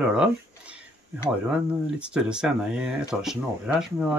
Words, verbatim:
lørdag. Vi har jo en litt større scene i etasjen over her som vi har